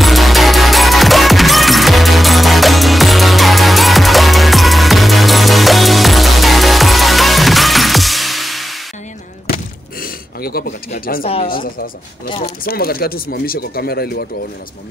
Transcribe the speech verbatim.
Angekuwa hapo katikati ya sasa. Sasa. Unasema katikati usimamishe kwa kamera ili watu waone unasimamisha.